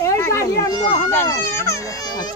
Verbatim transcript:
এই গাড়ি আনবো হলো।